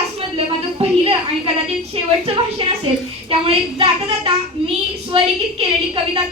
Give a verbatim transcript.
क्लासमधलं माझं पहिलं आणि कदाचित शेवटचं भाषण असेल, त्यामुळे जाता जाता मी स्वलिखित केलेली कविता